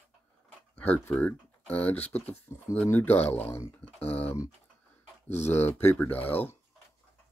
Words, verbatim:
Hartford. I uh, just put the, the new dial on. Um, this is a paper dial.